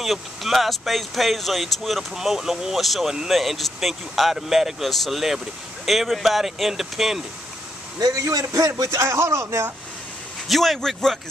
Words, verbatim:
your MySpace page or your Twitter promoting an award show or nothing, just think you automatically a celebrity. Everybody independent. Nigga, you independent, but uh, hold on now. You ain't Rick Ruckers.